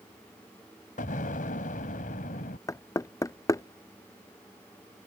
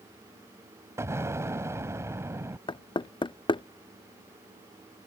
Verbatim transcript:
(no speech)